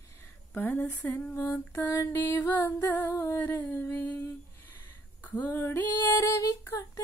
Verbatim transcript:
பல சென்மம் தாண்டி வந்த உறவே கோடி அருவி கொட்ட